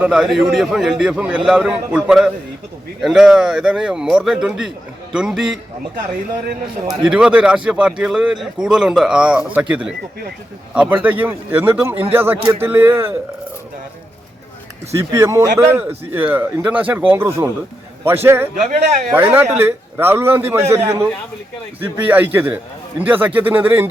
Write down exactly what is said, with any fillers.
അതിൽ U D എഫും L D എഫും എല്ലാവരും ഉൾപ്പെടെ എൻ്റെ ഇതാണ് മോർ ദാൻ ട്വന്റി ട്വന്റി ഇരുപത് രാഷ്ട്രീയ പാർട്ടികളിൽ കൂടുതലുണ്ട് ആ സഖ്യത്തിൽ. അപ്പോഴത്തേക്കും എന്നിട്ടും ഇന്ത്യ സഖ്യത്തിൽ സി പി എമ്മും ഉണ്ട്, ഇന്റർനാഷണൽ കോൺഗ്രസും ഉണ്ട്. പക്ഷേ വയനാട്ടില് രാഹുൽ ഗാന്ധി മത്സരിക്കുന്നു സി പി ഐക്കെതിരെ, ഇന്ത്യ സഖ്യത്തിനെതിരെ ഇന്ത്യ